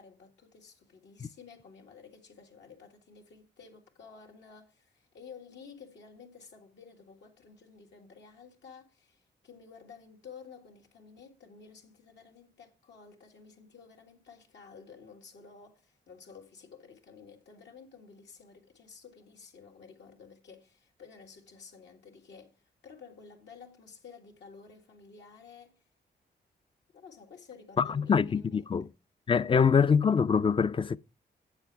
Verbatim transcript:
fare battute stupidissime con mia madre che ci faceva le patatine fritte, i popcorn e io lì che finalmente stavo bene dopo quattro giorni di febbre alta, che mi guardavo intorno con il caminetto e mi ero sentita veramente accolta, cioè mi sentivo veramente al caldo e non solo, non solo fisico per il caminetto. È veramente un bellissimo ricordo, cioè è stupidissimo come ricordo perché poi non è successo niente di che, proprio quella bella atmosfera di calore familiare, non lo so, questo è un ricordo Ma che mi sai viene che in ti mente. dico? È, è un bel ricordo proprio perché se